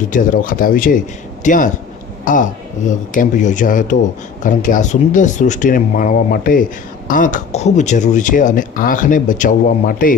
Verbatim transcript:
વિદ્યાર્થીઓ ખાતે આવી છે ત્યાં આ કેમ્પ યોજાયો હતો, કારણ કે આ સુંદર સૃષ્ટિને માણવા માટે આંખ ખૂબ જરૂરી છે અને આંખને બચાવવા માટે